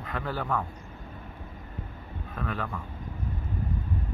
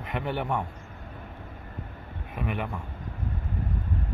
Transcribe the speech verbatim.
حمل معه حمل معه